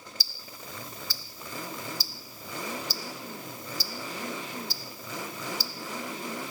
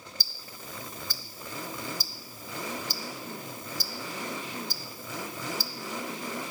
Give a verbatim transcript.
(no speech)